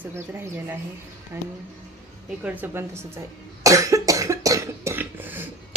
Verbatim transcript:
सगळंच राहिलेलं आहे आणि इकडचं पण तसंच आहे.